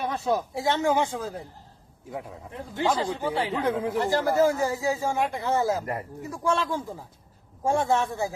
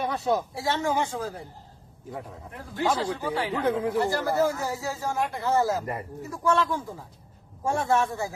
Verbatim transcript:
পাঁচশো এই যে আপনিও পাঁচশো পাইবেন কিন্তু কলা কমতো না, কলা যা আছে তাই